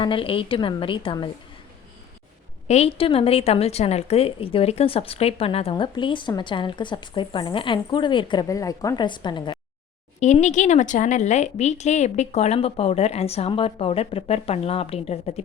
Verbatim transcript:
Channel eight memory Tamil eight memory Tamil சேனலுக்கு இது வரைக்கும் சப்ஸ்கிரைப் பண்ணாதவங்க ப்ளீஸ் நம்ம சேனலுக்கு சப்ஸ்கிரைப் பண்ணுங்கள் அண்ட் கூடவே இருக்கிற பெல் ஐக்கான் ப்ரெஸ் பண்ணுங்கள். இன்றைக்கி நம்ம சேனலில் வீட்டிலே எப்படி குழம்பு powder and sambar powder prepare பண்ணலாம் அப்படின்றத பற்றி